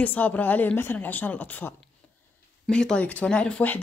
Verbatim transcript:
هي صابرة عليه مثلا عشان الأطفال، ما هي طايقته. أنا أعرف واحدة